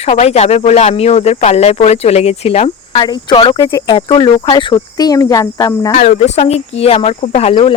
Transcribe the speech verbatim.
সবাই যাবে বলে আমিও ওদের পাল্লায় পড়ে চলে গেছিলাম। আর এই চড়কে যে এত লোক হয় সত্যিই আমি জানতাম না, আর ওদের সঙ্গে গিয়ে আমার খুব ভালো